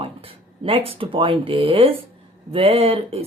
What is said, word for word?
Next point is, where